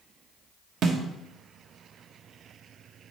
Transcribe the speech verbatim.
(no speech)